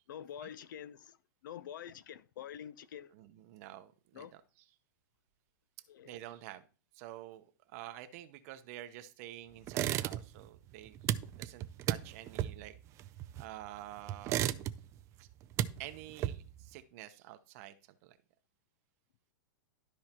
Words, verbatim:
No boiled chickens. No boiled chicken. Boiling chicken. No, they No. don't. They Yes. don't have. So uh, I think because they are just staying inside the house, so they doesn't touch any like uh, any sickness outside, something like that.